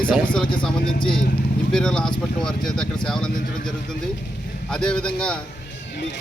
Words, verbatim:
ఈ సమస్యలకి సంబంధించి ఇంపీరియల్ హాస్పిటల్ వారి చేత అక్కడ సేవలు అందించడం జరుగుతుంది. అదేవిధంగా